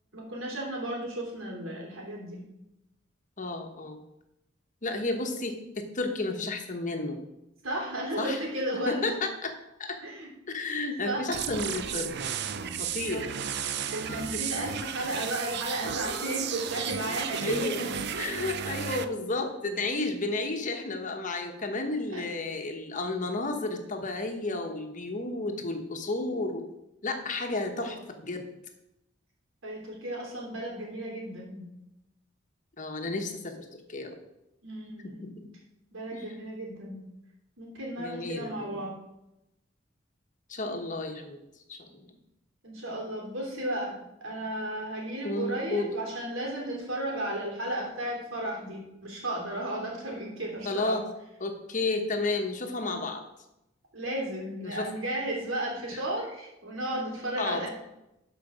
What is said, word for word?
ما كناش احنا برضو شفنا ال- الحاجات دي. اه اه. لا هي بصي التركي ما فيش احسن منه. صح انا قلت صح. كده برضو. ما فيش صح. احسن من التركي. خطير. وكان فينا اخر حلقة بقى الحلقة ساعتين بتحكي معايا هي حكايات. ايوه بالظبط، نعيش بنعيش احنا بقى معاه، وكمان ال- ال- المناظر الطبيعيه والبيوت والقصور. لا حاجه تحفه بجد. فهي تركيا اصلا بلد جميلة جدا. اه انا نفسي اسافر تركيا أوي. مم. بلد جميلة جدا. ممكن نعمل كده جميله مع جميله. بعض. ان شاء الله يا حبيبتي ان شاء الله. ان شاء الله. بصي بقى انا هجيلك مم، قريب قولي. عشان لازم نتفرج على الحلقة بتاعت فرح دي، مش هقدر اقعد اكتر من كده الصراحة. خلاص اوكي تمام، نشوفها مع بعض. لازم نشوف. نجهز بقى الفطار ونقعد نتفرج على حاضر. الاكل.